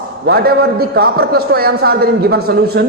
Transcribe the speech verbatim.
Whatever the copper plus two ions are there in given solution,